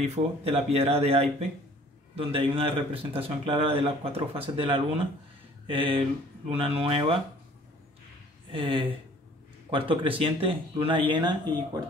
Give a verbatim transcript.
glifo de la piedra de Aipe, donde hay una representación clara de las cuatro fases de la luna, eh, luna nueva, eh, cuarto creciente, luna llena y cuarto